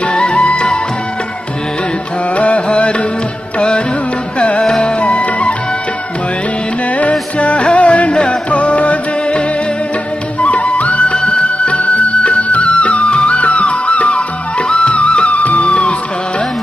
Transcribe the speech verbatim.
व्यथाहरू अरूका मैले सहन खोजे